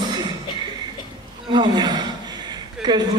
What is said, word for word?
Mamma mia, che